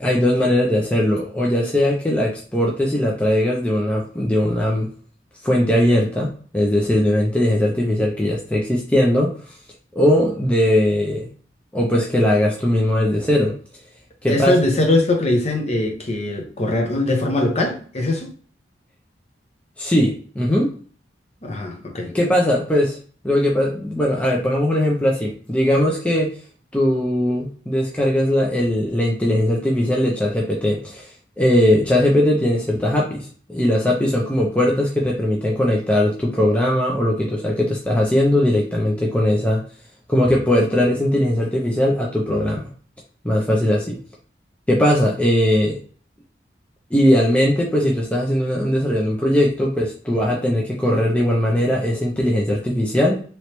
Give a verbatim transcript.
Hay dos maneras de hacerlo, o ya sea que la exportes y la traigas de una, de una fuente abierta, es decir, de una inteligencia artificial que ya esté existiendo, o de o pues que la hagas tú mismo desde cero. ¿Qué ¿Eso pasa? desde cero es lo que le dicen de que correr de forma local? ¿Es eso? Sí. ujú. Ajá, ok. ¿Qué pasa? Pues lo que pasa, bueno, a ver, pongamos un ejemplo así. Digamos que tú descargas la, el- la inteligencia artificial de ChatGPT. Eh, ChatGPT tiene ciertas A P Is y las A P Is son como puertas que te permiten conectar tu programa o lo que tú sabes que tú estás haciendo directamente con esa, como que poder traer esa inteligencia artificial a tu programa. Más fácil así. ¿Qué pasa? Eh, Idealmente, pues si tú estás haciendo una- desarrollando un proyecto, pues tú vas a tener que correr de igual manera esa inteligencia artificial